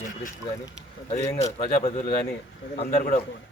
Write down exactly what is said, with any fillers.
MPTC కానీ అదేవిధంగా ప్రజాప్రతినిధులు కానీ అందరూ కూడా